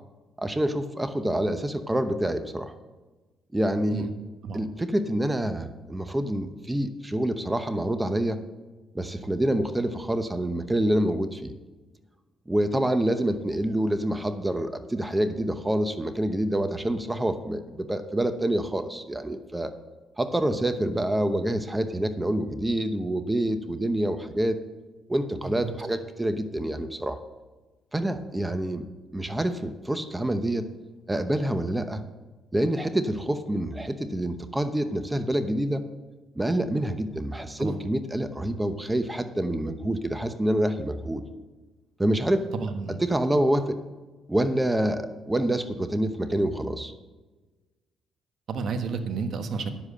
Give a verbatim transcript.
عشان أشوف آخُد على أساسه القرار بتاعي بصراحة. يعني إمم، طبعًا. ال فكرة إن أنا المفروض إن في شغل بصراحة معروض عليّا، بس في مدينة مختلفة خالص عن المكان اللي أنا موجود فيه، وطبعًا لازم أتنقل له، لازم أحضّر أبتدي حياة جديدة خالص في المكان الجديد دوّة، عشان بصراحة هو في ب ب في بلد تانية خالص يعني، فهاضطر أسافر بقى وأجهّز حياتي هناك من أول وجديد، وبيت ودنيا وحاجات وانتقالات بالضبط. وحاجات كتيرة جدًا يعني بصراحة. فأنا يعني مش عارف فرصة العمل ديّة أقبلها والّا لأ، لإن حتّة الخوف من حتّة الانتقال ديّة نفسها لبلد جديدة مقلّق منها جدًا، محسّسني طبعًا، بكمية قلق رهيبة وخايف حتّى من المجهول كده، حاسس إن أنا رايح للمجهول، فمش عارف طبعًا. أتّكل على الله وأوافق والّا والّا أسكت وأتنّي في مكاني وخلاص. طبعًا عايز أقول لك إن أنت أصلًا عشان